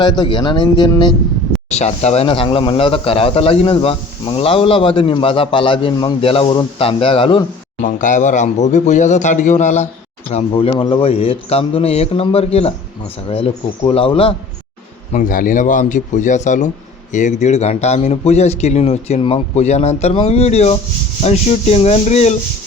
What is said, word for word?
आहे तर घेणं नाही देणं नाही. शांताबाईनं चांगलं म्हणलं होतं करावं तर लागेनच बा. मग लावला बा तो निंबाचा पाला बिन. मग दिला वरून तांब्या घालून. मग काय बा रामभाऊ बी पूजाचा थाट घेऊन आला. रामभाऊले म्हणलं बा हेच काम तुने एक नंबर केला. मग सगळ्याला कुकू लावला. मग झाली ना बा आमची पूजा चालू. एक दीड घंटा आम्ही पूजाच केली नुसती. मग पूजानंतर मग व्हिडिओ आणि शूटिंग आणि रील.